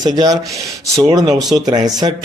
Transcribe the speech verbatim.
હજાર સોળ નવસો ત્રેસઠ